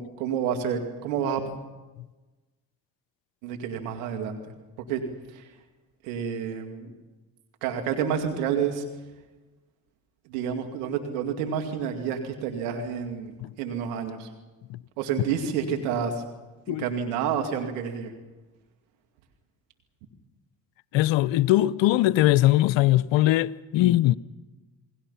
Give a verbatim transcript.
cómo va a ser, cómo vas a donde querés más adelante. Porque eh, acá el tema central es, digamos, ¿dónde, dónde te imaginarías que estarías en, en unos años? ¿O sentís si es que estás encaminado hacia donde querés ir? Eso, ¿y tú, tú dónde te ves en unos años? Ponle, mm,